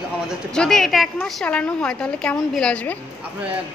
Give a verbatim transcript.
আমাদের যদি এটা এক মাস চালানো হয় তাহলে কেমন বিল আসবে? আপনার